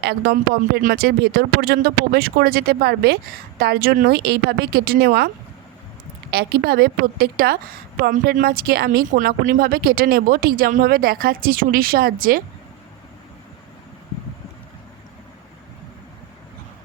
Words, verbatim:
একদম পমফ্রেট মাছের ভেতর পর্যন্ত প্রবেশ করে যেতে পারবে, তার জন্যই এইভাবে কেটে নেওয়া। একইভাবে প্রত্যেকটা পমফ্রেট মাছকে আমি কোনাকুনিভাবে কেটে নেব, ঠিক যেমনভাবে দেখাচ্ছি ছুরির সাহায্যে।